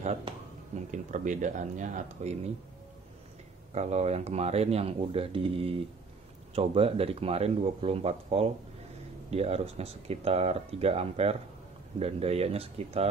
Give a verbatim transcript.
lihat mungkin perbedaannya atau ini. Kalau yang kemarin yang udah dicoba dari kemarin dua puluh empat volt, dia arusnya sekitar tiga ampere dan dayanya sekitar